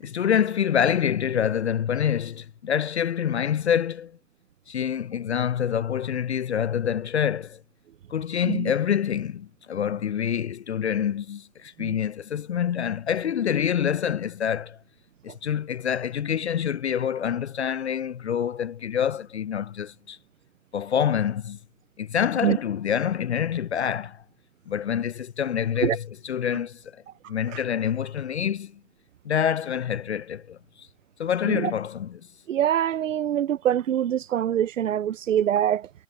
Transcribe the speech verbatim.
Students feel validated rather than punished. That shift in mindset, seeing exams as opportunities rather than threats, could change everything about the way students experience assessment. And I feel the real lesson is that stu- exa- education should be about understanding, growth, and curiosity, not just performance. Exams are a tool, they are not inherently bad. But when the system neglects students' mental and emotional needs, that's when hatred develops. So, what are your thoughts on this? Yeah, I mean, to conclude this conversation, I would say that